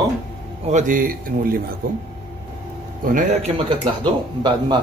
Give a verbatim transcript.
وغادي نولي معكم. وهنايا كما كتلاحظوا من بعد ما